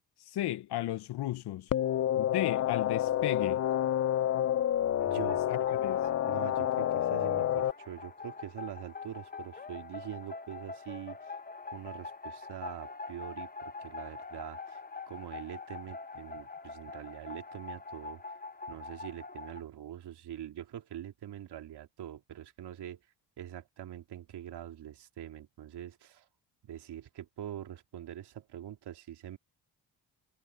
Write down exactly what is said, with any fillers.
C, a los rusos. D, al despegue. Yo, ¿Esta cuál es? no, yo creo que esa sí me corchó. Yo creo que es a las alturas, pero estoy diciendo pues así una respuesta a priori, porque la verdad, como él le teme, en- pues en realidad él le teme a todo. No sé si le teme a los rusos, si, yo creo que él le teme en realidad a todo, pero es que no sé exactamente en qué grados les teme. Entonces, decir que puedo responder esta pregunta sí se